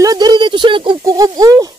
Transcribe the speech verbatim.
Hala, dari dito sila nag-ub-ub-ub.